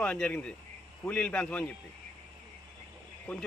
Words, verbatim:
జరిగింది కూలీలు పెంచమని చెప్పి కొంచెం